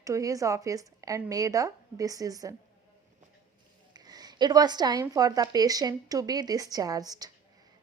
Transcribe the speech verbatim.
to his office and made a decision. It was time for the patient to be discharged.